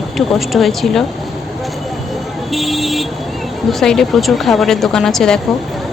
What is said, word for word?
একটু কষ্ট হয়েছিল। দু সাইডে প্রচুর খাবারের দোকান আছে দেখো।